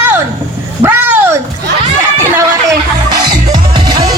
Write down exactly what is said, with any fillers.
Brown! Brown! Si Ate Nawa eh.